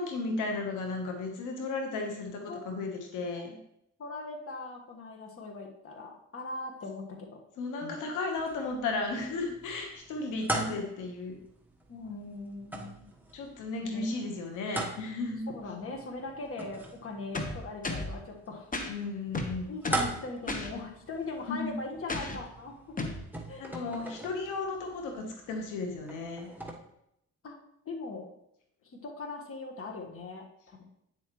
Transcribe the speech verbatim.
機みたいなのがなんか別で取られたりするとことか増えてきて、取られた、この間そういえば言ったら、あらーって思ったけど。そう、なんか高いなと思ったら、一人で行っててっていう。うん。ちょっとね、厳しいですよね。そうだね、それだけでお金取られちゃうのはちょっと。うん。いいじゃん、一人でも、一人でも入ればいいんじゃないかな。なんかもう、一人用のとことか作ってほしいですよね。あ、でも、人から専用ってあるよね。多分